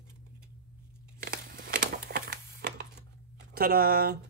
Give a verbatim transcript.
Ta-da!